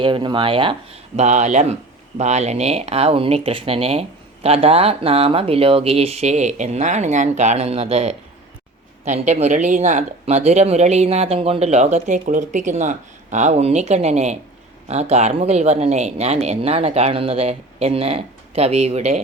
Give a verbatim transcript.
മായ ബാലം ബാലനെ ആ ഉണ്ണികൃഷ്ണനെ കഥാ നാമ വിലോകീഷ്യേ എന്നാണ് ഞാൻ കാണുന്നത്. തൻ്റെ മുരളീനാഥ മധുര മുരളീനാഥം കൊണ്ട് ലോകത്തെ കുളിർപ്പിക്കുന്ന ആ ഉണ്ണിക്കണ്ണനെ, ആ കാർമുകിൽ വർണ്ണനെ ഞാൻ എന്നാണ് കാണുന്നത് എന്ന് കവി ഇവിടെ